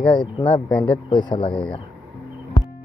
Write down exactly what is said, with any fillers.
इतना बैंडेड पैसा लगेगा।